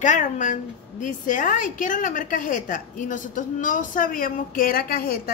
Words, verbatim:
Carmen dice, ay, quiero lamer cajeta. Y nosotros no sabíamos que era cajeta.